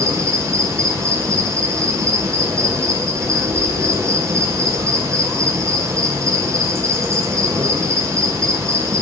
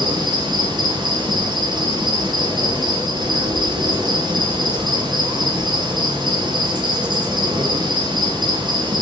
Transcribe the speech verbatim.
(no speech)